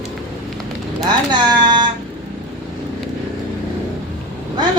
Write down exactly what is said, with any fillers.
Nana! Nana!